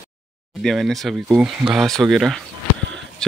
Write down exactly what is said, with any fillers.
दिया मैंने सभी को घास वगैरह।